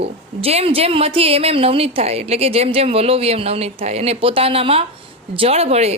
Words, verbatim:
જેમ જેમ મથી એમ એમ નવનીત થાય, એટલે કે જેમ જેમ વલોવી એમ નવનીત થાય અને પોતાનામાં જળ ભળે